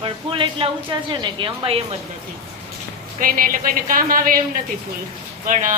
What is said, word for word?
પણ ફૂલ એટલા ઊંચા છે ને કે અંબાઈ એમ જ નથી, કઈને એટલે કોઈને કામ આવે એમ નથી ફૂલ. પણ